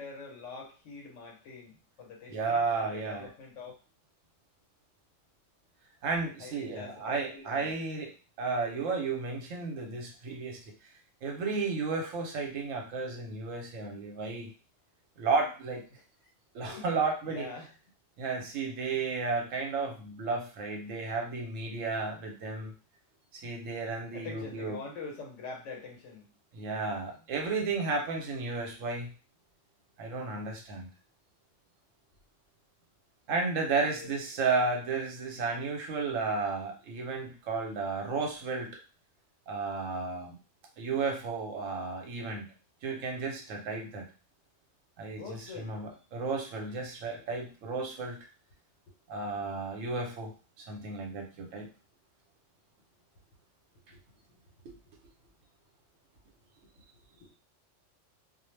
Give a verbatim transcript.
Lockheed Martin for the testing and Yeah, yeah. development of And see, highly uh, I, classified I, uh, you, are- you mentioned this previously. Every U F O sighting occurs in U S A only. Why? Lot like lot many. yeah. Yeah, see, they uh, kind of bluff, right? They have the media with them. See, they run the Attention, they YouTube. want to some grab the attention. Yeah, everything happens in U S. Why? I don't understand. And there is Yes. this uh, there is this unusual uh, event called uh, Roosevelt uh, U F O uh, event. You can just uh, type that. I just Roswell. remember Roosevelt. Just ri- type Roosevelt uh, U F O, something like that. You type.